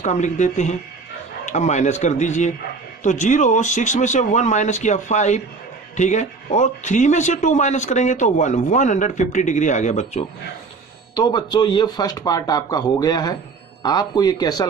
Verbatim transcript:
का हम लिख देते हैं। अब माइनस कर दीजिए, तो जीरो, सिक्स में से वन माइनस किया फाइव, ठीक है, और थ्री में से टू माइनस करेंगे तो one, one hundred fifty degree आ गया बच्चों। तो बच्चों ये फर्स्ट पार्ट आपका हो गया है। आपको ये कैसा